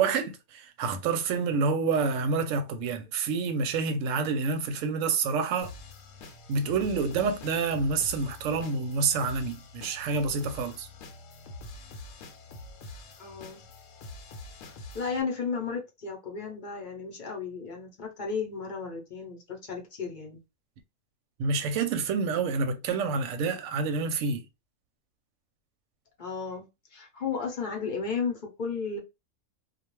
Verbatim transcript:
واحد هختار فيلم اللي هو عمارة يعقوبيان. في مشاهد لعادل إمام في الفيلم ده الصراحة بتقول اللي قدامك ده ممثل محترم وممثل عالمي، مش حاجة بسيطة خالص. اه لا يعني فيلم عمارة يعقوبيان ده يعني مش قوي، يعني اتفرجت عليه مرة مرتين، ما اتفرجتش عليه كتير يعني. مش حكاية الفيلم قوي، أنا بتكلم على أداء عادل إمام فيه. اه هو اصلا عادل امام في كل